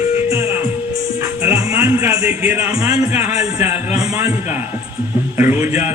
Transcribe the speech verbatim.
रहमान का देखिए, रहमान का हाल चाल, रहमान का रोजा